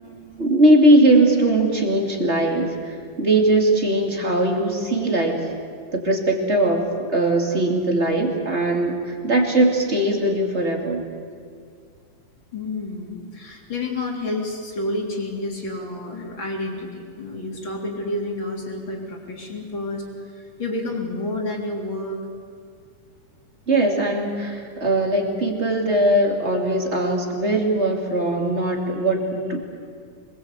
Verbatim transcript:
Maybe hills don't change life, they just change how you see life, the perspective of uh, seeing the life, and that shift stays with you forever. Hmm. Living on hills slowly changes your identity. You know, you stop introducing yourself by profession first. You become more than your work. Yes, and uh, like people there always ask where you are from, not what